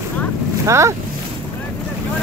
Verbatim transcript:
Hah?